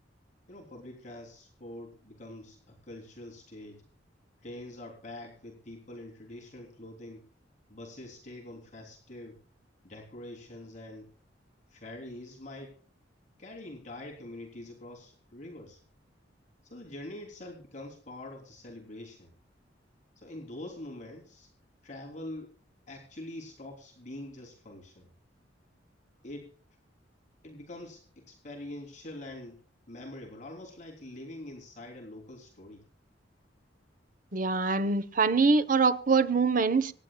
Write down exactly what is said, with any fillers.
You know, public transport becomes a cultural stage. Trains are packed with people in traditional clothing, buses take on festive decorations, and ferries might carry entire communities across rivers. So the journey itself becomes part of the celebration. So in those moments, travel actually stops being just function. It it becomes experiential and memorable, almost like living inside a local story. Yeah, and funny or awkward moments